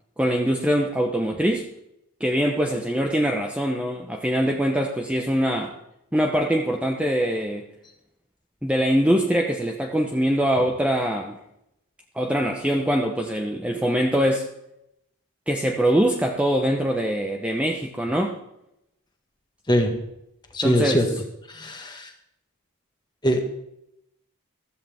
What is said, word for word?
con la industria automotriz, que bien, pues el señor tiene razón, ¿no? A final de cuentas, pues sí es una, una parte importante de, de la industria que se le está consumiendo a otra, a otra nación, cuando pues el, el fomento es que se produzca todo dentro de, de México, ¿no? Sí, sí, es Entonces, cierto. Eh,